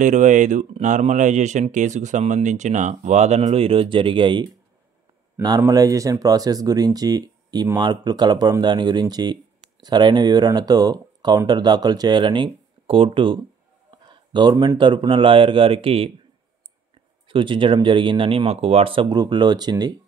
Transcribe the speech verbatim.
ఇరవై ఐదు నార్మలైజేషన్ కేసుకు సంబంధించిన వాదనలు ఈరోజు జరిగాయి. నార్మలైజేషన్ ప్రాసెస్ గురించి, ఈ మార్కులు కలపడం దాని గురించి సరైన వివరణతో కౌంటర్ దాఖలు చేయాలని కోర్టు గవర్నమెంట్ తరపున లాయర్ గారికి సూచించడం జరిగిందని మాకు వాట్సాప్ గ్రూపులో వచ్చింది.